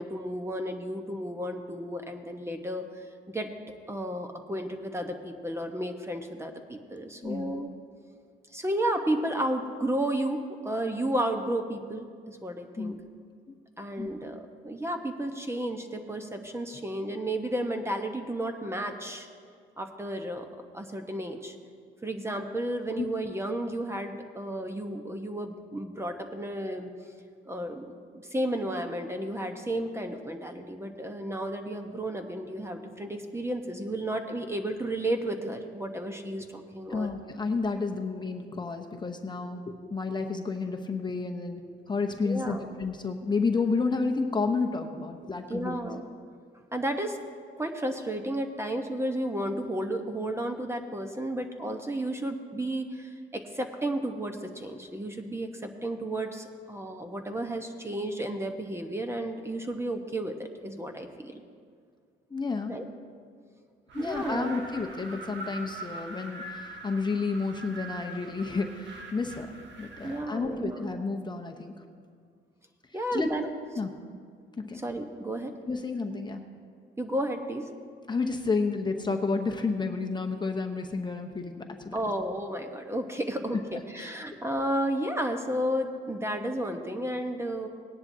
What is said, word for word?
to move on and you to move on too, and then later get uh, acquainted with other people or make friends with other people. Yeah. So so yeah, people outgrow you, or you outgrow people, is what I think. And uh, yeah, people change, their perceptions change, and maybe their mentality do not match after uh, a certain age. For example, when you were young, you had uh, you you were brought up in a uh, same environment, and you had same kind of mentality. But uh, now that you have grown up and you have different experiences, you will not be able to relate with her whatever she is talking. Or Uh, I think that is the main cause because now my life is going in a different way and then her experiences are yeah, different. So maybe don't we don't have anything common to talk about. That could be the reason. yeah, and that is quite frustrating at times because you want to hold hold on to that person, but also you should be accepting towards the change. You should be accepting towards uh, whatever has changed in their behavior, and you should be okay with it, is what I feel. Yeah. Right? Yeah, I am okay with it, but sometimes uh, when I'm really emotional, then I really miss her. But uh, I'm okay with it. I've moved on, I think. Yeah, So let's. that's. No. Okay. Sorry, go ahead. You're saying something, yeah. You go ahead, please. I was just saying that let's talk about different memories now because I'm missing her. I'm feeling bad. So that is. Oh, oh my God. Okay, okay. Uh, yeah, so that is one thing. And uh,